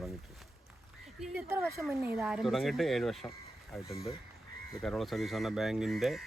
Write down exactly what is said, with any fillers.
എത്ര വർഷം മുന്നേ തുടങ്ങിയിട്ട് ഏഴ് വർഷം ആയിട്ടുണ്ട്. കേരള സർവീസ് പറഞ്ഞ ബാങ്കിൻ്റെ